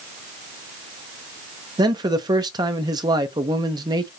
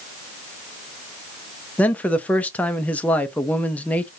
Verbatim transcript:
Then for the first time in his life, a woman's nat-